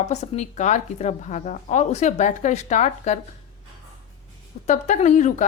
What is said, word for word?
वापस अपनी कार की तरफ भागा और उसे बैठकर स्टार्ट कर तब तक नहीं रुका